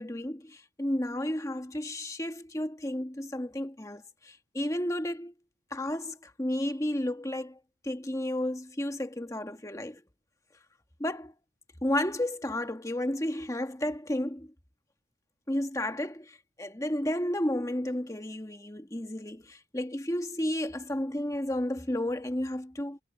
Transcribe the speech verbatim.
doing, and now you have to shift your thing to something else. Even though the task maybe look like taking you a few seconds out of your life, but once we start, okay, once we have that thing you started, eh, then then the momentum carry you, you easily. Like if you see uh, something is on the floor and you have to